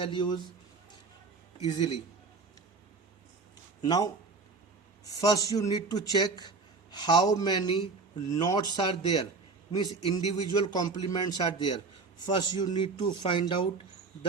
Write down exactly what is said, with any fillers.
values easily. Now first you need to check how many notes are there, means individual complements are there. First you need to find out